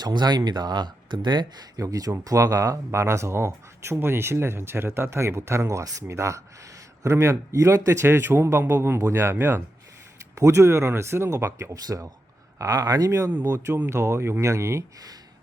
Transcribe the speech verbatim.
정상입니다. 근데 여기 좀 부하가 많아서 충분히 실내 전체를 따뜻하게 못하는 것 같습니다. 그러면 이럴 때 제일 좋은 방법은 뭐냐 하면 보조 열원을 쓰는 것밖에 없어요. 아, 아니면 뭐 좀 더 용량이